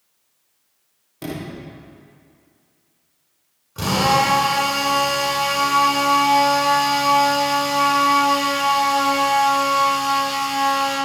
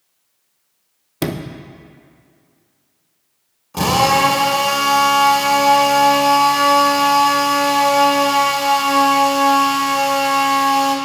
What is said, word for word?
(no speech)